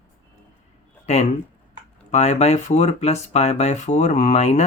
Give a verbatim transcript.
ten pi by four plus pi by four minus